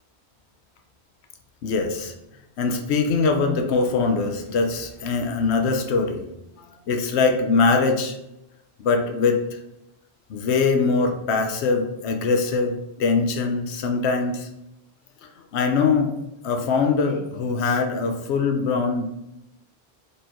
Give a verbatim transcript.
Yes, and speaking about the co founders, that's a- another story. It's like marriage, but with way more passive, aggressive tension sometimes. I know a founder who had a full blown